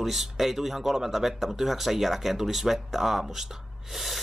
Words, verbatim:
Tulis, ei tule ihan kolmelta vettä, mutta yhdeksän jälkeen tulisi vettä aamusta.